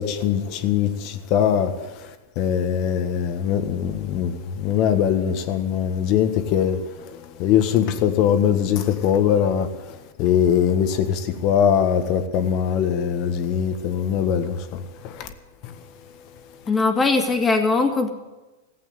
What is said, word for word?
tinta, eh, non è bello, insomma, gente che io sono sempre stato a mezzo gente povera e invece questi qua trattano male la gente, non è bello, insomma. No, poi sai che comunque